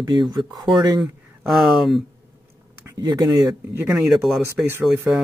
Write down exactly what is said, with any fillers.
be recording. Um, you're gonna you're gonna eat up a lot of space really fast.